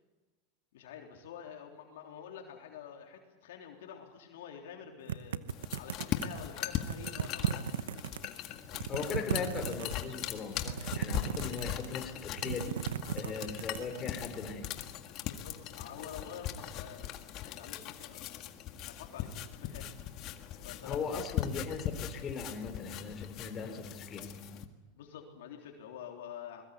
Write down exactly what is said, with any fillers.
مش عارف، بس هو هو ما ما- ما اقول لك على حاجه، حته اتخانق وكده، ما اعتقدش ان هو يغامر ب علشان يلاقي حاجه اسمها ايه إن هو ياخد حقه. هو كده كده هيبدأ بالمرسيدس بسرعة صح؟ يعني أعتقد إن هو يحط نفس التسلية دي آه، مش هيغير فيها حد نهائي. بالظبط، هو لو غير هيبقى عليه هيحط عليه مكان. ف هو أصلا دي أنسب تشكيلة عامة، يعني أنا شايف إن ده أنسب تشكيلة. بالظبط، ما دي الفكره، هو هو